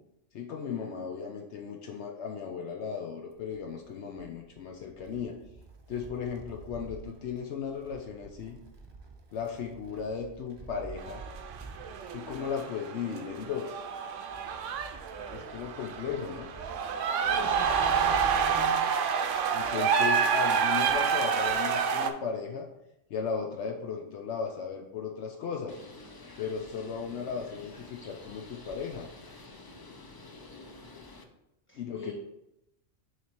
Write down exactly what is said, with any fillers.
Sí, con mi mamá obviamente hay mucho más, a mi abuela la adoro, pero digamos que con mamá hay mucho más cercanía. Entonces, por ejemplo, cuando tú tienes una relación así, la figura de tu pareja, ¿tú cómo la puedes dividir en dos? Es como complejo, ¿no? Entonces, a una la vas a ver más como pareja y a la otra de pronto la vas a ver por otras cosas, pero solo a una la vas a identificar como tu pareja. Y lo que